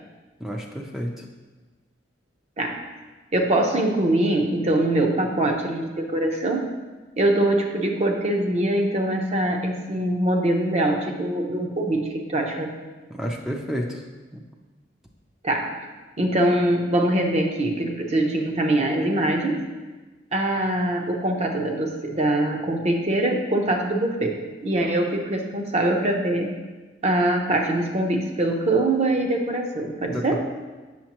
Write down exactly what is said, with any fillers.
Eu acho perfeito. Tá. Eu posso incluir, então, no meu pacote ali de decoração, eu dou tipo de cortesia, então, essa, esse modelo layout do, do Hobbit. O que, que tu acha? Eu acho perfeito. Tá. Então, vamos rever aqui que eu preciso de encaminhar as imagens, a, o contato da, doce, da confeiteira, o contato do buffet. E aí eu fico responsável para ver a parte dos convites pelo Canva e decoração. Pode Deco- ser?